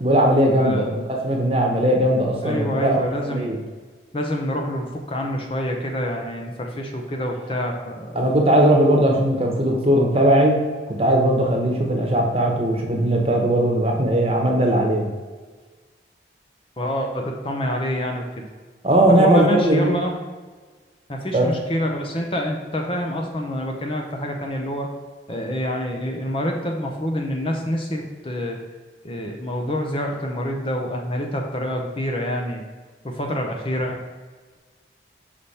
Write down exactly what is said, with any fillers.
بيقول عمليه جامده، سمعت انها عمليه جامده اصلا ايوه ايوه، وبتاع. لازم لازم نروح له نفك عنه شويه كده يعني، نفرفشه كده وبتاع. انا كنت عايز اروح برضه عشان كان في دكتور تبعي، كنت عايز برضه اخليه يشوف الاشعه بتاعته ويشوف الدنيا بتاعته برضه، احنا ايه عملنا اللي عليه. اه بتطمن عليه يعني كده. اه طب والله نعمل كل ماشي اللي يلا، ما فيش فاهم. مشكلة. بس انت انت فاهم اصلا، انا بكلمك في حاجة تانية اللي هو آه، يعني المريض ده المفروض ان الناس نسيت آه، آه، موضوع زيارة المريض ده واهملتها بطريقة كبيرة يعني في الفترة الأخيرة.